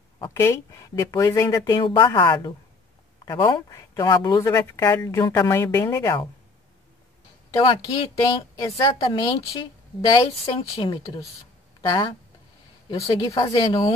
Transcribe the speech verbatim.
ok? Depois ainda tem o barrado, tá bom? Então, a blusa vai ficar de um tamanho bem legal. Então, aqui tem exatamente dez centímetros, tá? Eu segui fazendo um